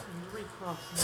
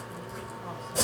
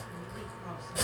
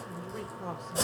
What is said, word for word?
Really close.